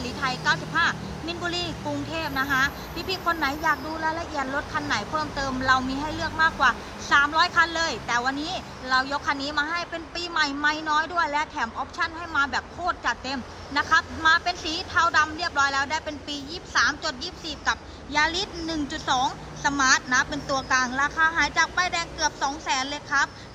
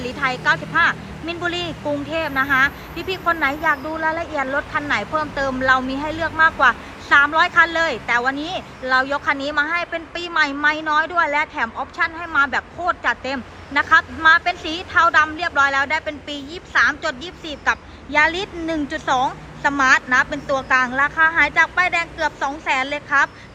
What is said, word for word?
ลีไทยเก้าสิบห้ามินบุรีกรุงเทพนะคะพี่ๆคนไหนอยากดูรายละเอียดรถคันไหนเพิ่มเติมเรามีให้เลือกมากกว่าสามร้อยคันเลยแต่วันนี้เรายกคันนี้มาให้เป็นปีใหม่ไม่น้อยด้วยและแถมออปชั่นให้มาแบบโคตรจัดเต็มนะครับมาเป็นสีเทาดำเรียบร้อยแล้วได้เป็นปียี่สิบสามจุดยี่สิบสี่กับยาริส หนึ่งจุดสอง สมาร์ทนะเป็นตัวกลางราคาหายจากป้ายแดงเกือบ สองแสนเลยครับ